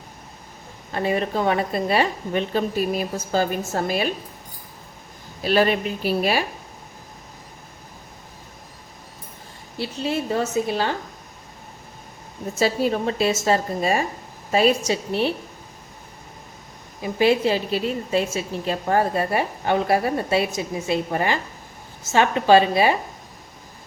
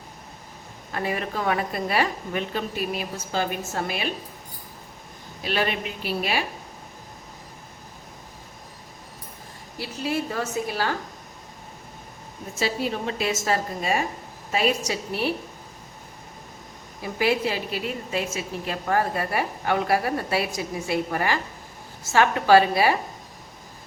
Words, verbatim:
அனைவருக்கும் வணக்கங்க. Welcome to இனிய புஷ்பாவின் சமையல். எல்லோரும் எப்படி இருக்கீங்க? இட்லி தோசைக்கெல்லாம் இந்த சட்னி ரொம்ப டேஸ்ட்டாக இருக்குங்க. தயிர் சட்னி. என் பேத்தி அடிக்கடி இந்த தயிர் சட்னி கேட்பா. அதுக்காக அவளுக்காக இந்த தயிர் சட்னி செய்ய போகிறேன். சாப்பிட்டு பாருங்கள்.